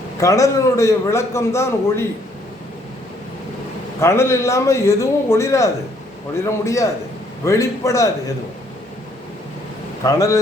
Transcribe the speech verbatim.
கடலினுடைய விளக்கம்தான் ஒளி. கடல் இல்லாமல் எதுவும் ஒளிராது, ஒளிர முடியாது, வெளிப்படாது எதுவும். கடல்